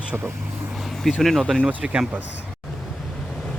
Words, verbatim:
শতক, পিছনে Northern university campus.